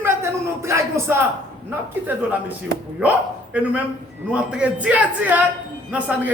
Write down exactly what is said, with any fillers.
mettez-nous nous travail comme ça, nous quittons de la mission pour eux, et nous-mêmes, nous entrons direct, direct dans sa